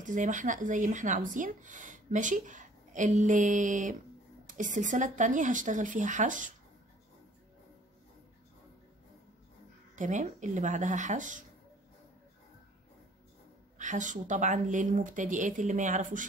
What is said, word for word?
زي ما احنا زي ما احنا عاوزين. ماشي. اللي السلسله الثانيه هشتغل فيها حشو، تمام. اللي بعدها حشو حشو طبعا للمبتدئات اللي ما يعرفوش